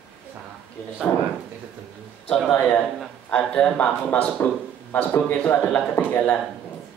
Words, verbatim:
Contoh ya, ada makmum masbuk. Masbuk itu adalah ketinggalan.